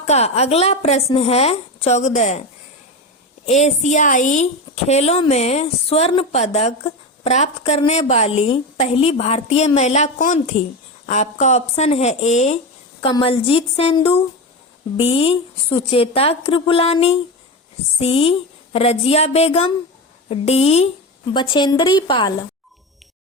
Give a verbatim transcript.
का अगला प्रश्न है चौदह। एशियाई खेलों में स्वर्ण पदक प्राप्त करने वाली पहली भारतीय महिला कौन थी? आपका ऑप्शन है ए कमलजीत संधू, बी सुचेता कृपलानी, सी रजिया बेगम, डी बछेंद्री पाल।